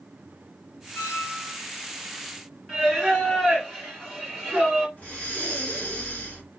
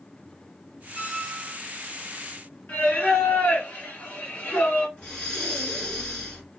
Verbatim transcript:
(no speech)